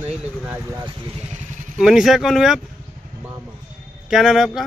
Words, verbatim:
नहीं, लेकिन आज लास्ट में। मनीषा कौन हुए आप? मामा। क्या नाम है आपका?